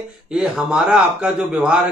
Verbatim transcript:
ये हमारा आपका जो व्यवहार है